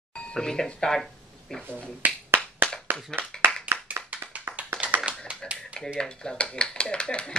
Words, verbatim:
So we can start speech only. Maybe I'll clap again.